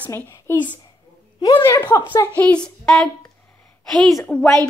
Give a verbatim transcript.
me. He's more than a popstar. He's a, he's way